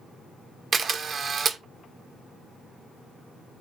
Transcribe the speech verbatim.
(no speech)